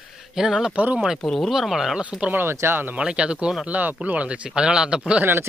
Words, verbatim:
ஏன்னா நல்லா பருவ மழை இப்போ ஒரு ஒரு வாரம் மழை நல்லா சூப்பர் மழை வச்சா அந்த மலைக்கு அதுக்கும் நல்லா புல் வளர்ந்துச்சு. அதனால அந்த புல்லை நினைச்சு